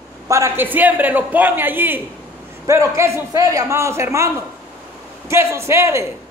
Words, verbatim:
para que siembre, lo pone allí. Pero ¿qué sucede, amados hermanos? ¿Qué sucede?